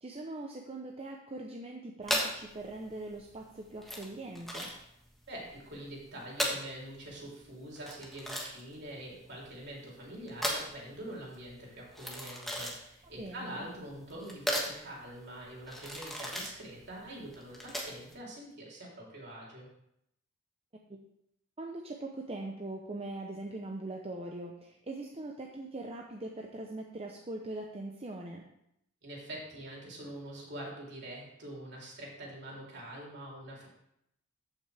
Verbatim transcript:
Ci sono secondo te accorgimenti pratici per rendere lo spazio più accogliente? Beh, piccoli dettagli come luce soffusa, sedie vicine e qualche elemento familiare rendono l'ambiente più accogliente. Va E tra bene. l'altro un tono di voce calma e una presenza discreta aiutano il paziente a sentirsi a proprio agio. Capito. Quando c'è poco tempo, come ad esempio in ambulatorio, esistono tecniche rapide per trasmettere ascolto ed attenzione? In effetti anche solo uno sguardo diretto, una stretta di mano calma o una